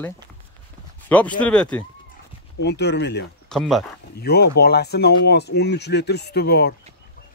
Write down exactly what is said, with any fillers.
Yopishtirib ayting. o'n to'rt million. Qimmat. Yo'q, bolasi novvos, o'n uch litr suti bor.